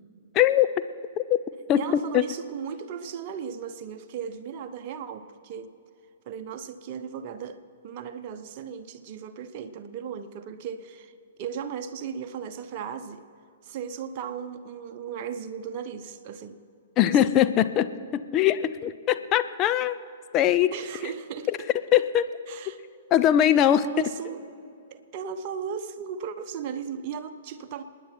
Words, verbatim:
E ela falou isso com muito profissionalismo, assim, eu fiquei admirada, real, porque falei, nossa, que advogada maravilhosa, excelente, diva perfeita, babilônica, porque eu jamais conseguiria falar essa frase sem soltar um, um, um arzinho do nariz, assim. Sei. Eu também não. Ela falou assim com profissionalismo, e ela, tipo, tava